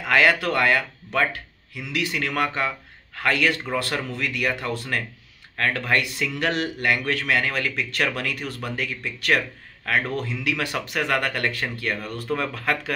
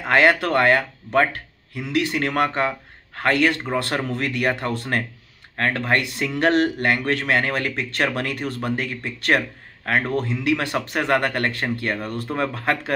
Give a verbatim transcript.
आया तो आया, बट हिंदी सिनेमा का हाईएस्ट ग्रॉसर मूवी दिया था उसने। एंड भाई सिंगल लैंग्वेज में आने वाली पिक्चर बनी थी उस बंदे की पिक्चर, एंड वो हिंदी में सबसे ज़्यादा कलेक्शन किया था। दोस्तों मैं बात कर